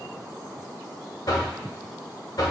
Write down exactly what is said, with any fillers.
(no speech)